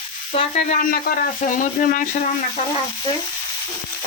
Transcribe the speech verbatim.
তরকারি রান্না করা আছে, মুরগির মাংস রান্না করা আছে।